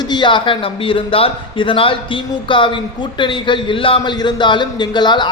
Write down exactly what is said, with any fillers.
உறுதியாக நம்பியிருந்தார். இதனால் திமுகவின் கூட்டணிகள் இல்லாமல் இருந்தாலும் எங்களால்